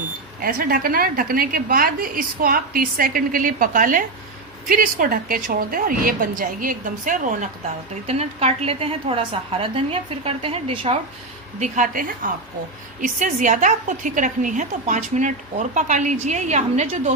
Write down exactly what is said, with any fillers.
ऐसा ढकना, ढकने के बाद इसको आप तीस सेकंड के लिए पका लें, फिर इसको ढक के छोड़ दें और ये बन जाएगी एकदम से रौनकदार। तो इतना काट लेते हैं थोड़ा सा हरा धनिया, फिर करते हैं डिश आउट, दिखाते हैं आपको। इससे ज़्यादा आपको थिक रखनी है तो पाँच मिनट और पका लीजिए, या हमने जो दो